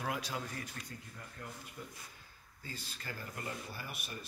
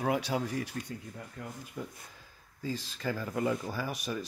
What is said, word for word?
the right time of year to be thinking about gardens, but these came out of a local house, so it's